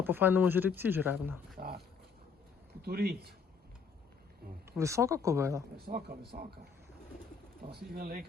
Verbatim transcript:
По файному жеребці жеребна. Так. Турінці. Висока кобила? Висока, висока. Досить велика.